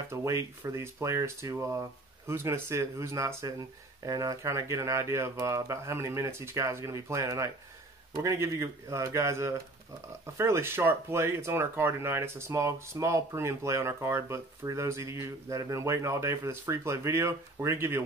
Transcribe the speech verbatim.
have to wait for these players to uh, who's going to sit, who's not sitting, and uh, kind of get an idea of uh, about how many minutes each guy is going to be playing tonight. We're going to give you uh, guys a, a fairly sharp play. It's on our card tonight. It's a small small premium play on our card, but for those of you that have been waiting all day for this free play video, we're going to give you a